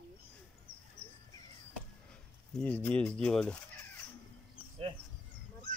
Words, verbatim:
Везде сделали.